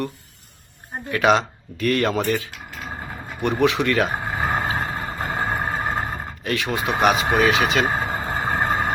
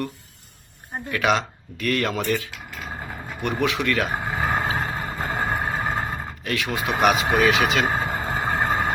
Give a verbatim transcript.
এটা দিয়েই আমাদের পূর্বসূরীরা এই সমস্ত কাজ করে এসেছেন।